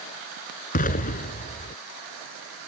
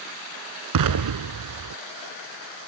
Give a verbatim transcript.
(no speech)